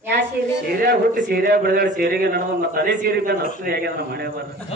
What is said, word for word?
ಯಾ ಸೀರೆ ಸೀರೆ ಹುಟ್ಟಿ ಸೀರೆ ಬೆಳೆದಾಳ ಸೀರೆಗೆ ನನಗೆ ಮತ್ತೆ ಅದೇ ಸೀರೆ ನಾನು ಹಸ್ತದೆ ಹೇಗೆ ನನ್ನ ಮನೆ ಬರ